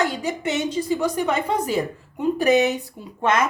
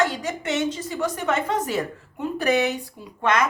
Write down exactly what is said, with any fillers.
Aí depende se você vai fazer com três, com quatro.